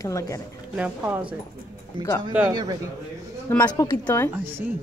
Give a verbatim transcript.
can look at it. Now pause it. Go. Tell me when you're ready. Nomás poquito, eh? I see.